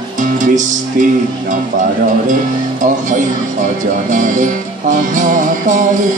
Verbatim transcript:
বিস্তীর্ণ পাররে অহীন ভজনরে হাহাকার